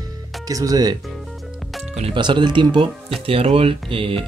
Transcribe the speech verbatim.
¿Qué sucede? Con el pasar del tiempo, este árbol eh,